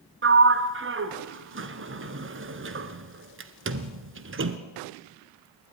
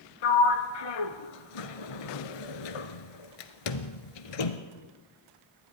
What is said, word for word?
Doors closed.